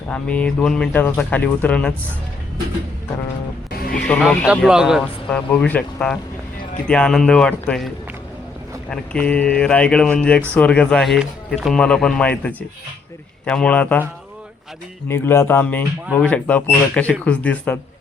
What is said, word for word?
आम्ही दोन मिनिटात आता खाली उतरणच. तर उतरलो ब्लॉगर बघू शकता किती आनंद वाटतोय, कारण की रायगड म्हणजे एक स्वर्गच आहे हे तुम्हाला पण माहीतच आहे. त्यामुळं आता निघलो आता आम्ही. बघू शकता पोरं कसे खुश दिसतात.